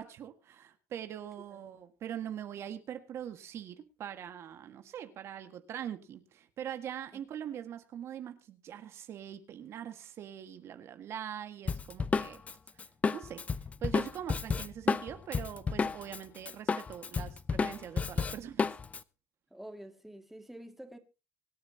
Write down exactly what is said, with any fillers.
despacho, pero, pero no me voy a hiperproducir para, no sé, para algo tranqui. Pero allá en Colombia es más como de maquillarse y peinarse y bla, bla, bla, y es como que, no sé, pues yo soy como más tranqui en ese sentido, pero pues obviamente respeto las preferencias de todas las personas. Obvio, sí, sí, sí he visto que